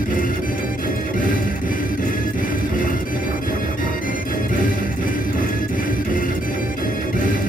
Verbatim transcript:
(no speech)